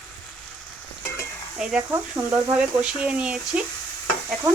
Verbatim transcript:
এই দেখো সুন্দরভাবে কষিয়ে নিয়েছি। এখন